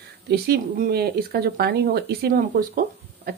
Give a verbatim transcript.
तो इसी में इसका जो पानी होगा इसी में हमको इसको